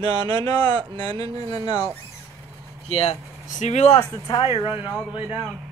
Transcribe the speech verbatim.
No, no, no, no, no, no, no, no. Yeah, see, we lost the tire running all the way down.